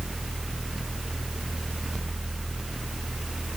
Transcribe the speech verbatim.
(no speech)